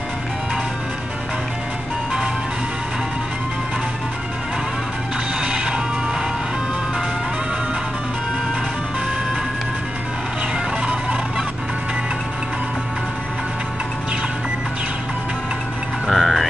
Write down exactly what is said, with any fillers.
Alright.